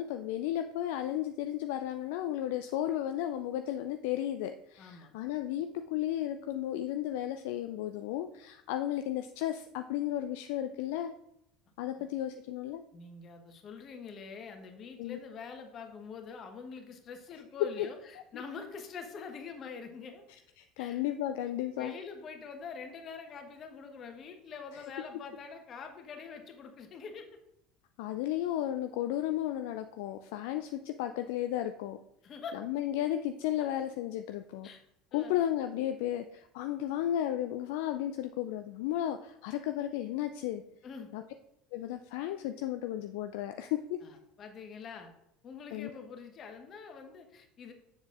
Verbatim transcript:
இப்போ வெளியில் போய் அலைஞ்சு திரிஞ்சு வர்றாங்கன்னா அவங்களுடைய சோர்வு வந்து அவங்க முகத்தில் வந்து தெரியுது. ஆனால் வீட்டுக்குள்ளேயே இருக்கும்போது இருந்து வேலை செய்யும்போதும் அவங்களுக்கு இந்த ஸ்ட்ரெஸ் அப்படிங்கிற ஒரு விஷயம் இருக்குல்ல, அதை பற்றி யோசிக்கணும்ல. நீங்க அத சொல்றீங்களே, அந்த ம். வீட்லேருந்து வேலை பார்க்கும்போது அவங்களுக்கு ஸ்ட்ரெஸ் இருக்கோ இல்லையோ, நமக்கு ஸ்ட்ரெஸ் அதிகமாயிருங்க. கண்டிப்பா, கண்டிப்பா. வெளியில போயிட்டு வந்தா ரெண்டு நேரம் காப்பி தான் குடுக்குறோம். வீட்ல வந்து வேலை பார்த்தாங்கன்னா, காப்பி கடையே வச்சு குடுக்குறீங்க. அதுலேயும் ஒன்று கொடூரமாக ஒன்று நடக்கும். ஃபேன் ஸ்விட்ச் பக்கத்துலேயே தான் இருக்கும். நம்ம எங்கேயாவது கிச்சனில் வேலை செஞ்சுட்டு இருப்போம். கூப்பிடுவாங்க அப்படியே பே "வாங்க வாங்க அப்படி இங்க வா" அப்படின்னு சொல்லி கூப்பிடுவாங்க. நம்மளும் அறக்க பறக்க "என்னாச்சு?" ம். அப்படியே போய் பார்த்தா ஃபேன் ஸ்விட்சை மட்டும் கொஞ்சம் போடுறேன். ஆ பார்த்தீங்களா? உங்களுக்கே இப்ப புரிஞ்சுச்சு. அதுதான் வந்து இது